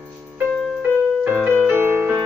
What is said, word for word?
(no speech)